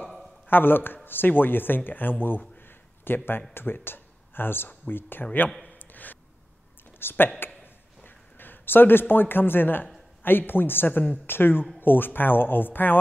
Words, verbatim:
have a look, see what you think, and we'll get back to it as we carry on. Spec. So this bike comes in at eight point seven two horsepower of power.